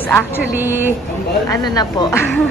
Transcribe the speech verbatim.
Actually, ano na po,